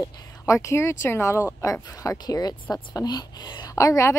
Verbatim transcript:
Our carrots are not, a, our, our carrots, that's funny. Our rabbit